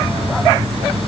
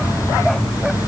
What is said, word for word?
(no speech)